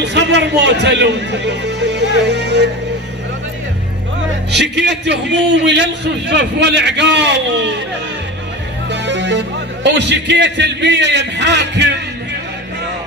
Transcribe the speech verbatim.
خبر موتلون شكيت همومي للخفف والعقال وشكيت البيه يا محاكم